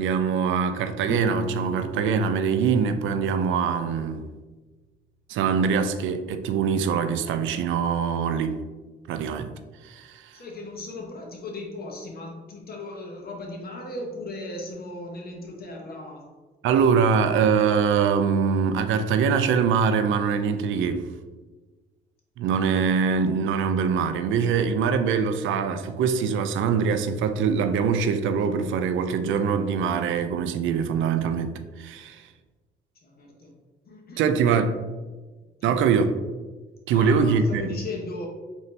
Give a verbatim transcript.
Andiamo a Cartagena, facciamo Cartagena, Medellin e poi andiamo a mm, San Andreas che è tipo un'isola che sta vicino lì, praticamente. Sai che non sono pratico dei posti, ma tutta lo- roba di mare oppure sono nell'entroterra? Allora, ehm, a Cartagena c'è il mare, ma non è niente di che. Non è, non è un bel mare. Invece il mare bello sta su quest'isola, San Andreas, infatti l'abbiamo scelta proprio per fare qualche giorno di mare come si deve, fondamentalmente. Certo. Senti, ma... No, ho capito. Ti No, volevo no, ti stavo chiedere... dicendo.